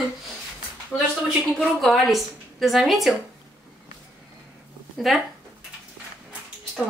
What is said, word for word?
Ну, даже чтобы чуть не поругались. Ты заметил? Да? Что?